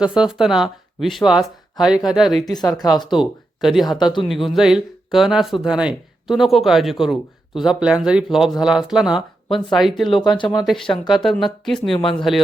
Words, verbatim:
तसं असताना विश्वास हा एखाद्या रेतीसारखा असतो, कधी हातातून निघून जाईल कळणार सुद्धा नाही. तू नको काळजी करू. तुझा प्लॅन जरी फ्लॉप झाला असला ना, पण साईतील लोकांच्या मनात एक शंका तर नक्कीच निर्माण झाली